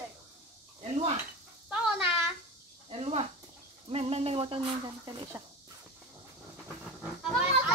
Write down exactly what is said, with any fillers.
Yan luwa. Pao na. Yan luwa. Men, men, men, wag kang nandali siya.